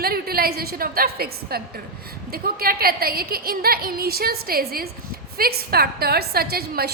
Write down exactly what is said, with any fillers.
Utilisation of the fix factor. देखो क्या कहता है ये कि in the initial stages fix factors such as